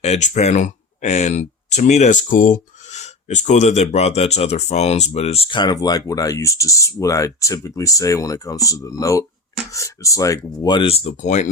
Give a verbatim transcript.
Edge panel. And to me, that's cool. It's cool that they brought that to other phones, but it's kind of like what I used to, what I typically say when it comes to the Note. It's like, what is the point